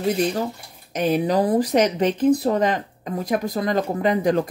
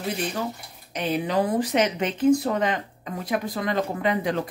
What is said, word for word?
Y digo, eh, no use baking soda. Muchas personas lo compran de lo que